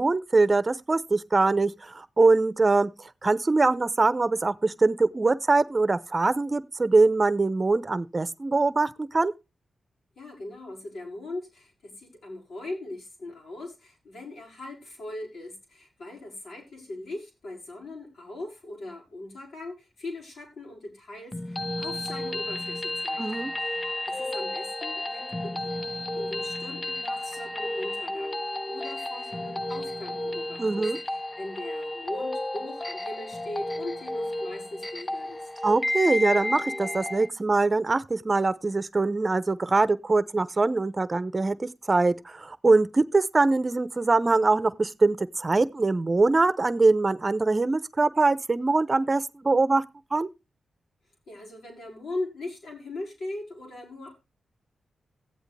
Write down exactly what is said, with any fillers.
Tonfilter, das wusste ich gar nicht. Und, äh, kannst du mir auch noch sagen, ob es auch bestimmte Uhrzeiten oder Phasen gibt, zu denen man den Mond am besten beobachten kann? Ja, genau. Also der Mond, der sieht am räumlichsten aus, wenn er halb voll ist, weil das seitliche Licht bei Sonnenauf- oder Untergang viele Schatten und Details auf seine Oberfläche zeigt. Mhm. Es ist am besten, wenn du ihn in den Stunden nach Sonnenuntergang oder vor Sonnenaufgang Mhm. beobachtest, wenn der Mond hoch am Himmel steht und die Luft meistens ruhiger ist. Okay, ja, dann mache ich das das nächste Mal. Dann achte ich mal auf diese Stunden, also gerade kurz nach Sonnenuntergang, da hätte ich Zeit. Und gibt es dann in diesem Zusammenhang auch noch bestimmte Zeiten im Monat, an denen man andere Himmelskörper als den Mond am besten beobachten kann? Ja, also wenn der Mond nicht am Himmel steht oder nur